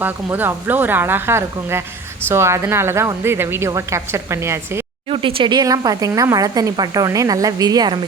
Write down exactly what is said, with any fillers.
பார்க்கும்போது அவ்வளோ ஒரு அழகாக இருக்குங்க. ஸோ அதனால தான் வந்து இதை வீடியோவாக கேப்சர் பண்ணியாச்சு. பியூட்டி செடியெல்லாம் பார்த்திங்கன்னா மழை தண்ணி பட்ட உடனே நல்லா விரிய ஆரம்பிச்சு